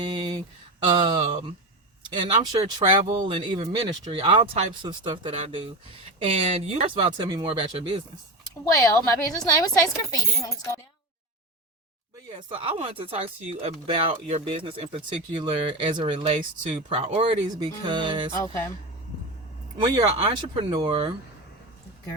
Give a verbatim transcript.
um, and I'm sure travel and even ministry, all types of stuff that I do. And you, first of all, tell me more about your business. Well, my business name is Taste Graffiti. I'm just going down. But yeah, so I wanted to talk to you about your business in particular as it relates to priorities, because mm-hmm. okay. when you're an entrepreneur,